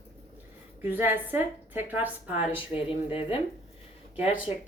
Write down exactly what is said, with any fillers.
Güzelse tekrar sipariş vereyim dedim. Gerçekten